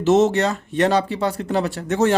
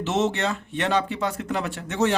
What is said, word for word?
दो हो गया, यन आपके पास कितना बचा, देखो